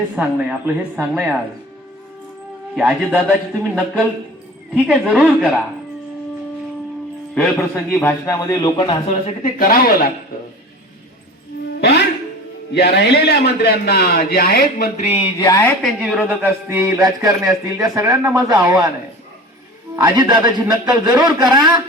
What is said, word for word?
सांगणं आहे आपलं, हेच सांगणं आहे आज की अजितदादाची तुम्ही नक्कल ठीक आहे जरूर करा. वेळ प्रसंगी भाषणामध्ये लोकांना हसवण्यासाठी ते करावं लागतं, पण या राहिलेल्या मंत्र्यांना, जे आहेत मंत्री, जे आहेत त्यांचे विरोधक असतील, राजकारणी असतील, त्या सगळ्यांना माझं आव्हान आहे, अजितदादाची नक्कल जरूर करा.